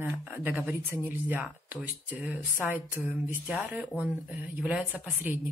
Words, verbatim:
договориться нельзя. То есть сайт Вестиары, он является посредником.